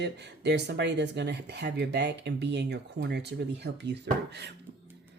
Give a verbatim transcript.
There's somebody that's going to have your back and be in your corner to really help you through.